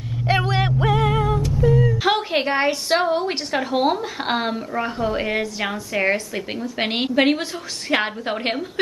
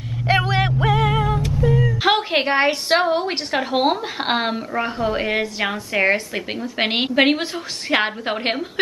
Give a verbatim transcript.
It went well. Okay guys, so we just got home. Um, Rocco is downstairs sleeping with Benny. Benny was so sad without him.